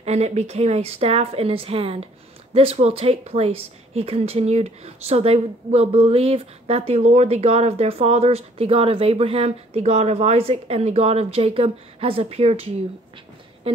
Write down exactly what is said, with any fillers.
and it became a staff in his hand. This will take place, he continued, so they will believe that the Lord, the God of their fathers, the God of Abraham, the God of Isaac, and the God of Jacob, has appeared to you.